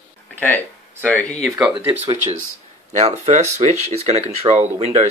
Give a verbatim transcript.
Okay, so here you've got the dip switches. Now the first switch is going to control the window